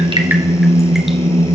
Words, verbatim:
(no speech)